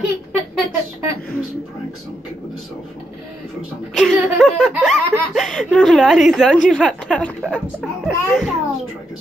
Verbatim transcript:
Non ha risongi fatta.